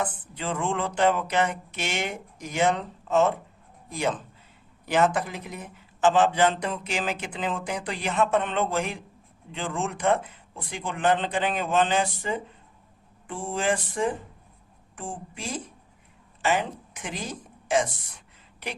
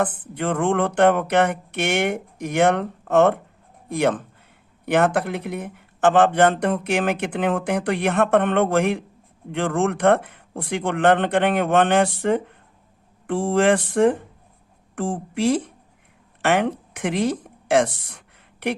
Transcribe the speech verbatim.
जो रूल होता है वो क्या है, के, यल और यम, यहाँ तक लिख लिए। अब आप जानते हो के में कितने होते हैं, तो यहाँ पर हम लोग वही जो रूल था उसी को लर्न करेंगे, one S, to S, to P and three S. ठीक,